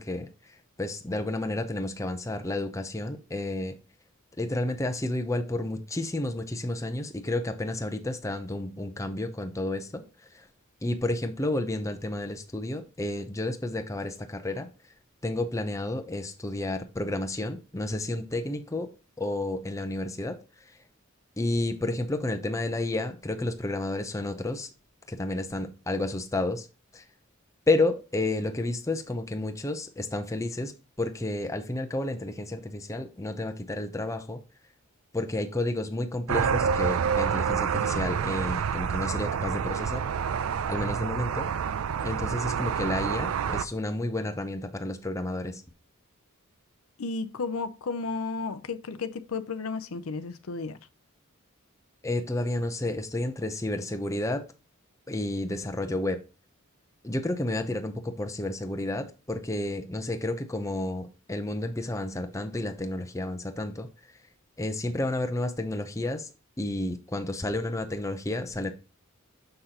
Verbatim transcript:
que pues de alguna manera tenemos que avanzar. La educación eh, literalmente ha sido igual por muchísimos, muchísimos años y creo que apenas ahorita está dando un, un cambio con todo esto. Y por ejemplo, volviendo al tema del estudio, eh, yo después de acabar esta carrera tengo planeado estudiar programación, no sé si un técnico o en la universidad. Y por ejemplo, con el tema de la I A, creo que los programadores son otros que también están algo asustados. Pero eh, lo que he visto es como que muchos están felices porque al fin y al cabo la inteligencia artificial no te va a quitar el trabajo porque hay códigos muy complejos que la inteligencia artificial eh, como que no sería capaz de procesar, al menos de momento. Entonces es como que la I A es una muy buena herramienta para los programadores. ¿Y cómo, cómo, qué, qué, qué tipo de programación quieres estudiar? Eh, todavía no sé, estoy entre ciberseguridad y desarrollo web. Yo creo que me voy a tirar un poco por ciberseguridad porque, no sé, creo que como el mundo empieza a avanzar tanto y la tecnología avanza tanto, eh, siempre van a haber nuevas tecnologías y cuando sale una nueva tecnología sale